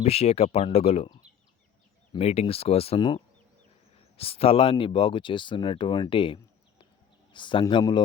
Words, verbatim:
అభిషేక పండుగలు మీటింగ్స్ కోసము స్థలాన్ని బాగు చేస్తున్నటువంటి సంఘంలో